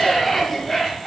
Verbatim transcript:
(no speech)